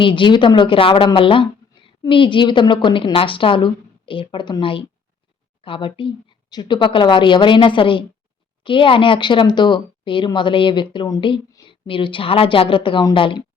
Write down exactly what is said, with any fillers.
మీ జీవితంలోకి రావడం వల్ల మీ జీవితంలో కొన్ని నష్టాలు ఏర్పడుతున్నాయి. కాబట్టి చుట్టుపక్కల వారు ఎవరైనా సరే కే అనే అక్షరంతో పేరు మొదలయ్యే వ్యక్తులు ఉంటే మీరు చాలా జాగ్రత్తగా ఉండాలి.